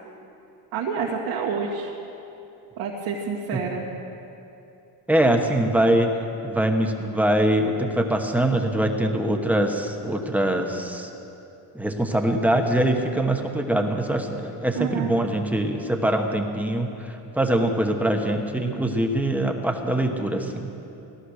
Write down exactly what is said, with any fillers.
Aliás, até hoje, para ser sincera. É, assim, vai, vai, mis- vai, o tempo vai passando, a gente vai tendo outras, outras responsabilidades e aí fica mais complicado. Mas eu acho, é sempre bom a gente separar um tempinho, fazer alguma coisa para a gente, inclusive a parte da leitura, assim.